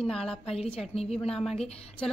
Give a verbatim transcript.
नाल आपां जिहड़ी चटनी भी बनावांगे। चलो